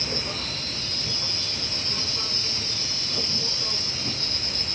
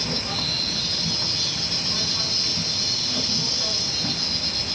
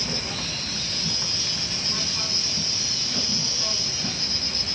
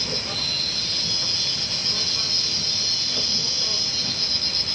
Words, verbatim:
(no speech)